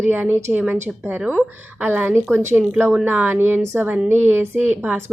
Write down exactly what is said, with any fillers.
బిర్యానీ చేయమని చెప్పారు. అలా అని కొంచెం ఇంట్లో ఉన్న ఆనియన్స్ అవన్నీ వేసి బాస్మతి